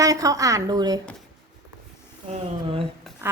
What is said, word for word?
ให้เขาอ่านดูเลยเออ